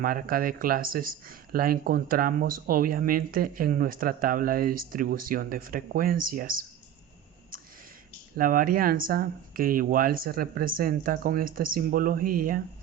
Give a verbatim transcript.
marca de clases la encontramos obviamente en nuestra tabla de distribución de frecuencias. La varianza, que igual se representa con esta simbología,